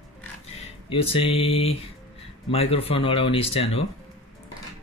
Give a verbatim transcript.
यो चाहिँ microphone अडाउने stand हो